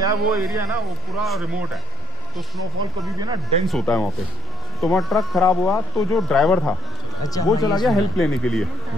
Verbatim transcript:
क्या वो एरिया ना वो पूरा रिमोट है, तो स्नोफॉल कभी भी ना डेंस होता है वहाँ पे। तो वहाँ ट्रक खराब हुआ तो जो ड्राइवर था अच्छा, वो चला गया हेल्प लेने के लिए।